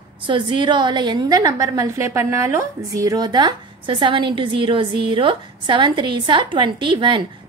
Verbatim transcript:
So ஜீரோவில் எந்த number multiply பண்ணாலும் ஜீரோ தான். So seven into zero zero, seven three sir twenty one.